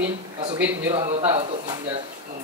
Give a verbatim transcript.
Pak Subit menyuruh anggota untuk